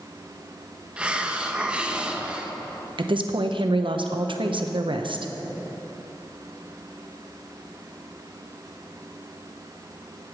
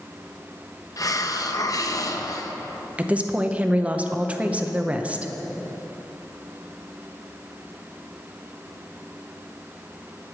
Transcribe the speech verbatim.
At this point, Henry lost all trace of the rest.